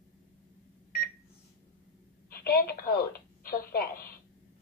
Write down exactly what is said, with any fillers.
Scan code success.